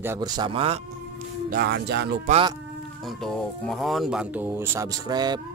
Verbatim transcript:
belajar bersama, dan jangan lupa untuk mohon bantu subscribe